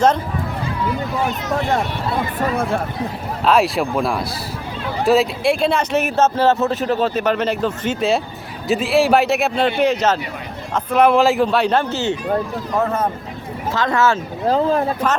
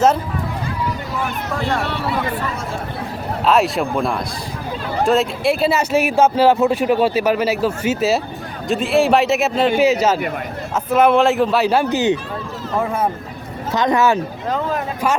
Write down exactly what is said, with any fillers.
I সর্বনাশ। তো এইখানে আসলে কিন্তু আপনারা ফটোশুটও করতে পারবেন একদম ফ্রিতে, যদি এই ভাইটাকে আপনারা পেয়ে যান। আসসালামু আলাইকুম ভাই, নাম কি? ফারহান। ফারহান